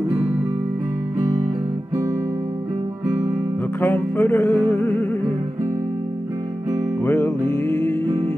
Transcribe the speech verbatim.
The Comforter will lead.